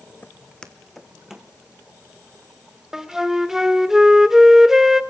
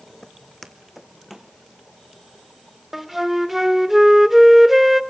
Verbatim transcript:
(no speech)